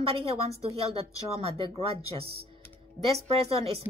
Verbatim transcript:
Somebody who wants to heal the trauma, the grudges. This person is